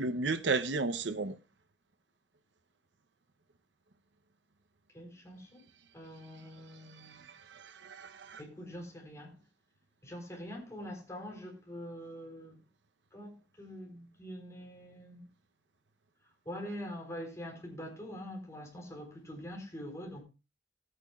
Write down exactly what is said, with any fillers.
le mieux ta vie en ce moment? Quelle chanson? Euh, Écoute, j'en sais rien. J'en sais rien pour l'instant. Je peux pas te donner. Bon, allez, on va essayer un truc bateau, hein. Pour l'instant, ça va plutôt bien. Je suis heureux, donc